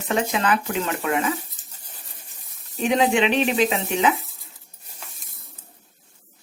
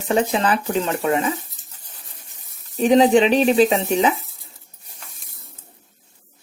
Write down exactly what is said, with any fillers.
ಸಲ ಚೆನ್ನಾಗಿ ಪುಡಿ ಮಾಡ್ಕೊಳ್ಳೋಣ. ಇದನ್ನ ಜರಡಿ ಹಿಡಿಬೇಕಂತಿಲ್ಲ.